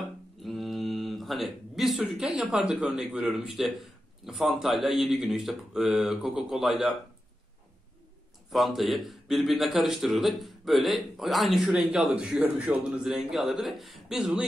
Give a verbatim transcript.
hmm, hani biz çocukken yapardık, örnek veriyorum işte Fanta'yla yedi günü, işte Coca-Cola'yla Fanta'yı birbirine karıştırırdık. Böyle aynı şu rengi alırdı, şu görmüş olduğunuz rengi alırdı ve biz bunu